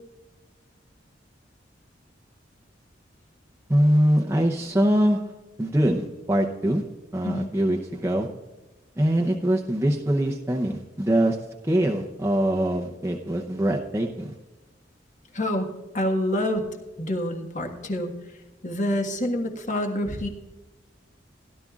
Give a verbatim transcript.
Mm, I saw Dune Part two uh, a few weeks ago, and it was visually stunning. The scale of it was breathtaking. Oh, I loved Dune Part two. The cinematography